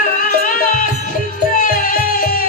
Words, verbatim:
(no speech)